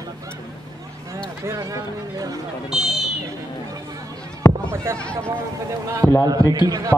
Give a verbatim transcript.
फिलहाल free kick